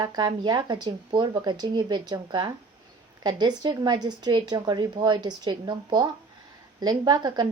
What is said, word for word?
Kamya Kajingpur Bakajingi Bit Jongka Ka District Magistrate Jongka Riboy District Nongpo Lengba Ka